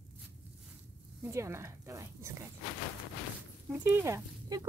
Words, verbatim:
Где она? Давай искать. Где?